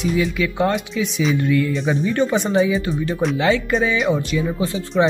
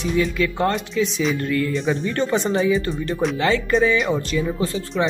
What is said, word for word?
Serial के cast के salary. अगर वीडियो पसंद आई है तो वीडियो को लाइक करें और चैनल को सब्सक्राइब